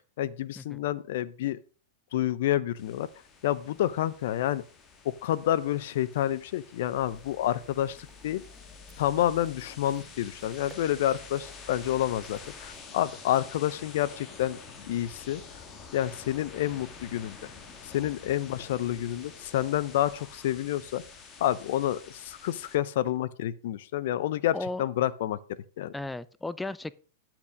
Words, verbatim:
Yani Hı hı. gibisinden e, bir duyguya bürünüyorlar. Ya bu da kanka yani o kadar böyle şeytani bir şey ki. Yani abi bu arkadaşlık değil, tamamen düşmanlık diye düşünüyorum. Yani böyle bir arkadaşlık bence olamaz zaten. Abi arkadaşın gerçekten iyisi. Yani senin en mutlu gününde, senin en başarılı gününde senden daha çok seviniyorsa abi ona sıkı sıkıya sarılmak gerektiğini düşünüyorum. Yani onu O gerçekten bırakmamak gerek yani. evet, o gerçek